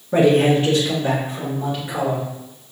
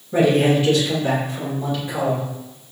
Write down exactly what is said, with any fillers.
Freddie had just come back from Monte Carlo.